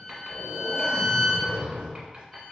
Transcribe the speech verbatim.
(no speech)